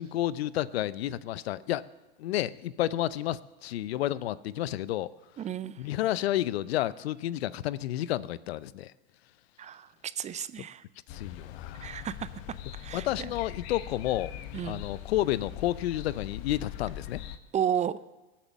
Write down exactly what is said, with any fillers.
新興住宅街に家建てました。いやね、いっぱい友達いますし呼ばれたこともあって行きましたけど、うん、見晴らしはいいけど、じゃあ通勤時間片道にじかんとか行ったらですね、きついですね。きついよな私のいとこも、うん、あの神戸の高級住宅街に家建てたんですね。おお。